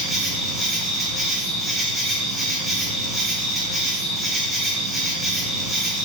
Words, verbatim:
(no speech)